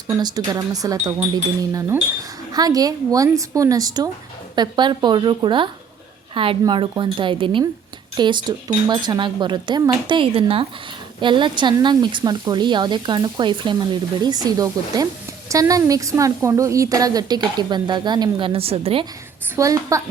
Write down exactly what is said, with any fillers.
ಸ್ಪೂನಷ್ಟು ಗರಂ ಮಸಾಲ ತೊಗೊಂಡಿದ್ದೀನಿ ನಾನು. ಹಾಗೆ ಒಂದು ಸ್ಪೂನಷ್ಟು ಪೆಪ್ಪರ್ ಪೌಡ್ರು ಕೂಡ ಆ್ಯಡ್ ಮಾಡ್ಕೊತಾ ಇದ್ದೀನಿ. ಟೇಸ್ಟು ತುಂಬ ಚೆನ್ನಾಗಿ ಬರುತ್ತೆ. ಮತ್ತು ಇದನ್ನು ಎಲ್ಲ ಚೆನ್ನಾಗಿ ಮಿಕ್ಸ್ ಮಾಡ್ಕೊಳ್ಳಿ. ಯಾವುದೇ ಕಾರಣಕ್ಕೂ ಐ ಫ್ಲೇಮಲ್ಲಿ ಇಡಬೇಡಿ, ಸೀದೋಗುತ್ತೆ. ಚೆನ್ನಾಗಿ ಮಿಕ್ಸ್ ಮಾಡಿಕೊಂಡು ಈ ಥರ ಗಟ್ಟಿ ಗಟ್ಟಿ ಬಂದಾಗ ನಿಮ್ಗೆ ಅನ್ನಿಸಿದ್ರೆ ಸ್ವಲ್ಪ